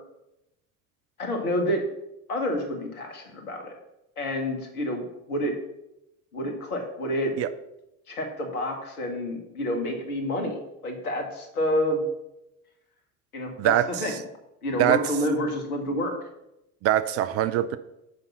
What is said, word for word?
I don't know that others would be passionate about it. And, you know, would it, would it click? Would it yep. check the box and, you know, make me money? Like, that's the, you know, that's, that's the thing. You know, work to live versus live to work. That's a hundred percent.